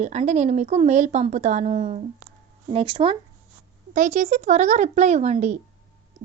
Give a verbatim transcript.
అంటే నేను మీకు మెయిల్ పంపుతాను. నెక్స్ట్ వన్, దయచేసి త్వరగా రిప్లై ఇవ్వండి.